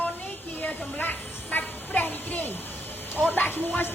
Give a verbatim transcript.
នេះជាចម្លាក់ស្ដេចព្រះរាជាអូដាក់ឈ្មោះ